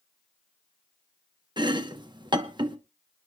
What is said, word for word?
(no speech)